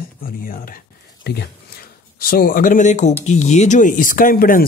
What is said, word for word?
और ये आर है, ठीक है। सो so, अगर मैं देखूं कि ये जो इसका इम्पिडेंस